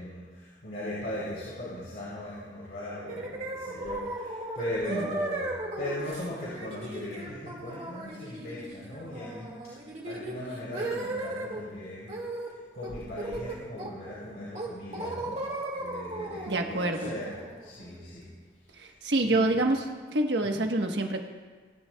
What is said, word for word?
una arepa de queso parmesano es como raro, qué sé yo, pero, pero no como que con los ingredientes bueno, se inventan, ¿no? Y hay alguna manera de conectar porque con mi país es como volver a comer comida. Eh, de acuerdo. Sí, sí. Sí, yo digamos que yo desayuno siempre